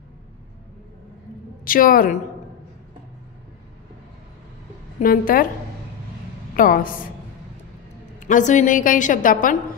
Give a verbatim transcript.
Churn, नंतर toss. अजूनही काही शब्द आपण